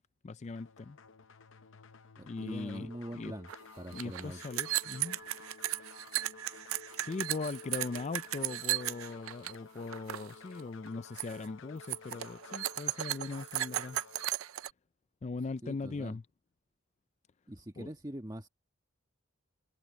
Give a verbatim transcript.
básicamente. Y es un muy buen plan y, para hacer y después salir. Uh-huh. Sí, puedo alquilar un auto, puedo, o puedo, sí, o no sé si habrán buses, pero sí, puede ser alguna, en verdad, una buena alternativa. Sí, y si quieres ir más